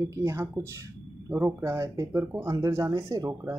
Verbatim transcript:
क्योंकि यहाँ कुछ रोक रहा है, पेपर को अंदर जाने से रोक रहा है।